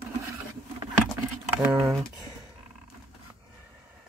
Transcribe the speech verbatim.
And